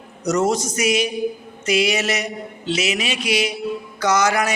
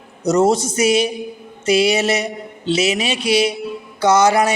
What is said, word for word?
रूस से तेल लेने के कारण